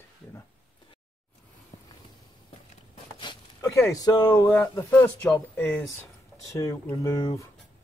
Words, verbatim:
you know. Okay, so uh, the first job is to remove